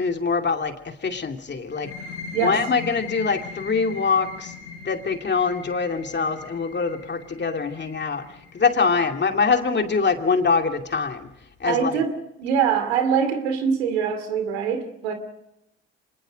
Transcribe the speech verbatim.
is more about like efficiency. Like, yes. Why am I going to do like three walks that they can all enjoy themselves and we'll go to the park together and hang out? Because that's how I am. My, my husband would do like one dog at a time. As I like, did, yeah, I like efficiency. You're absolutely right. But